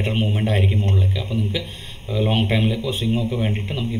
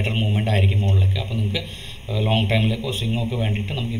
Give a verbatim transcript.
Movement ആയിരിക്കും മുകളിലേക്ക്. അപ്പോൾ നിങ്ങൾക്ക് ലോങ് ടൈമിലേക്ക് സ്വിങ്ങൊക്കെ വേണ്ടിയിട്ട് നമുക്ക്